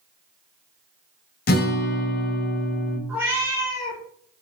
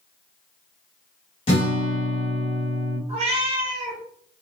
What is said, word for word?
(no speech)